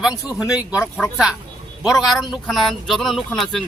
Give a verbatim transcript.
Bangsu huni gorok khoroksa borok aron nukhana jodona nukhana जों